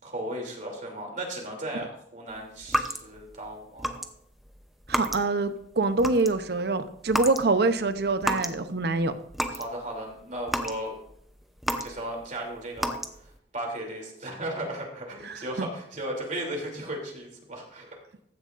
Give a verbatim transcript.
口味吃了，所以嘛，那只能在湖南吃到吗？好，呃，广东也有蛇肉，只不过口味蛇只有在湖南有。好的好的，那我就是要加入这个 bucket list， 希望希望这辈子有机会吃一次吧。